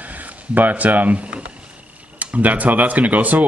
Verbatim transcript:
But um, that's how that's gonna go. So